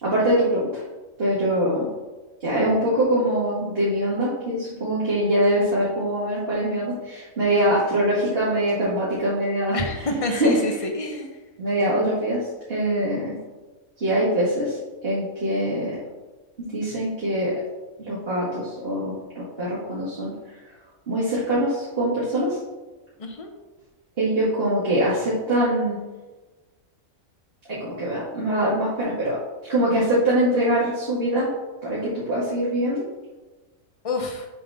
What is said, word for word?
Aparte de tu grupo. Pero ya es un poco como de mi onda, que supongo que ya debes saber como más o menos cuál es mi onda. Media astrológica, media dramática, media, Sí, sí, sí. media otras vías. Eh, que hay veces en que dicen que los gatos o los perros cuando son muy cercanos con personas, Ujú. ellos como que aceptan, ay, como que me va, me va a dar más pena, pero como que aceptan entregar su vida para que tú puedas seguir viviendo. Uf.